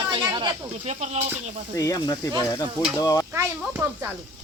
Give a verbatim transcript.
એમ નથી ભાઈ ફૂલ દવા કાયમ પંપ ચાલુ